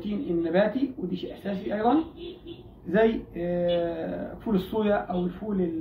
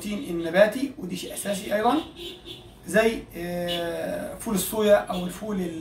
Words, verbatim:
البروتين النباتي ودي شيء اساسي ايضا، زي فول الصويا او الفول